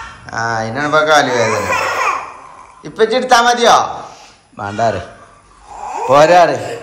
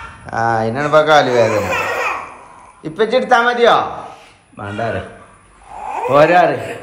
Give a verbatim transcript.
ആ അതിനാണ് ഇപ്പോൾ കാലുവേദന. ഇപ്പം ചെടുത്താൽ മതിയോ? വേണ്ടാറ് പോരാറ്.